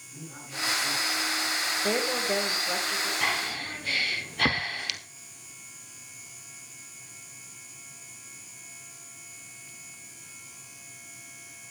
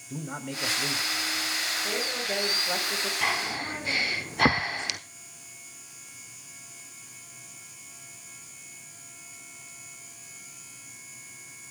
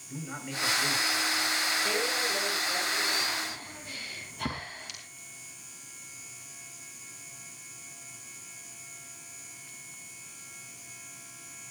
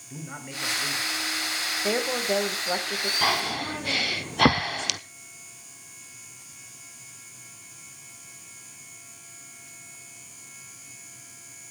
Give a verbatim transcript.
Do not make us leave. There's no very flexible.